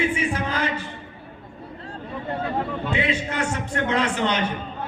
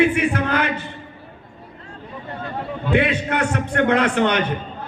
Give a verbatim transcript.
समाज देश का सबसे बड़ा समाज है।